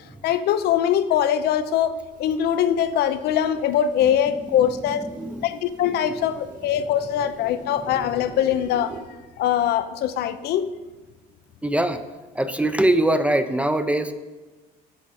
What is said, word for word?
Right now, so many college also including their curriculum about A I courses, like different types of A I courses are right now are available in the uh, society. Yeah, absolutely, you are right. Nowadays,